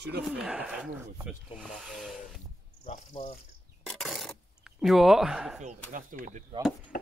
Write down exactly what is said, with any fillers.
Should have filled it when we first done that um, raft mark. You what? Should have filled it in after we did raft.